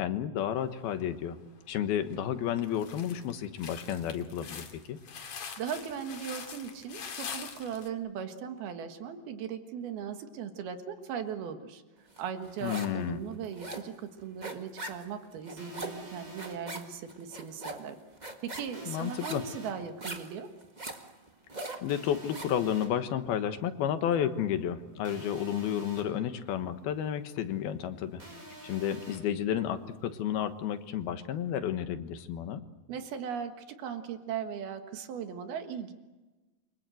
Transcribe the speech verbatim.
kendini daha rahat ifade ediyor. Şimdi daha güvenli bir ortam oluşması için başka neler yapılabilir peki? Daha güvenli bir ortam için topluluk kurallarını baştan paylaşmak ve gerektiğinde nazikçe hatırlatmak faydalı olur. Ayrıca Hmm, olumlu ve yapıcı katılımları öne çıkarmak da izleyicilerin kendini değerli hissetmesini sağlar. Peki sana mantıklı. hangisi daha yakın geliyor? Şimdi topluluk kurallarını baştan paylaşmak bana daha yakın geliyor. Ayrıca olumlu yorumları öne çıkarmak da denemek istediğim bir yöntem tabii. Şimdi izleyicilerin aktif katılımını arttırmak için başka neler önerebilirsin bana? Mesela küçük anketler veya kısa oylamalar iyi